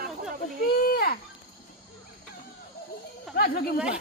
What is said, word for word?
Upi. Lah jogi mu.